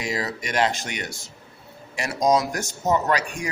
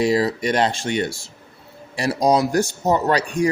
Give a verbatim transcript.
it actually is. And on this part right here,